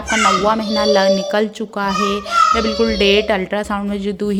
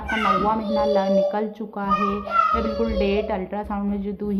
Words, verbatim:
का नौवा महीना निकल चुका है। मैं बिल्कुल डेट अल्ट्रासाउंड में जो